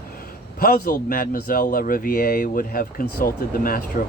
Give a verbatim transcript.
Puzzled, Mademoiselle La Riviere would have consulted the master of